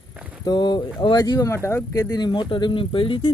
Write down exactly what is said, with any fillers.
તો અવાજ એવા માટે આવે કેદીની મોટર એમની પડી હતી